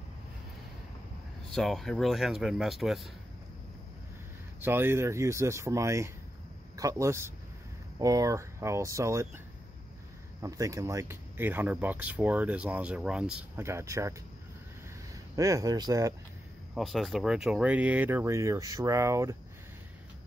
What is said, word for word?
So it really hasn't been messed with. So I'll either use this for my Cutlass or I will sell it. I'm thinking like eight hundred bucks for it as long as it runs. I gotta check. But yeah, there's that. Also has the original radiator, radiator shroud.